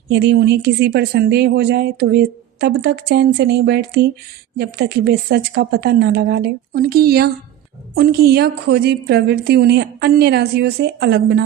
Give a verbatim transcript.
यदि उन्हें किसी पर संदेह हो जाए तो वे तब तक चैन से नहीं बैठती जब तक कि वे सच का पता न लगा ले। उनकी यह उनकी यह खोजी प्रवृत्ति उन्हें अन्य राशियों से अलग बना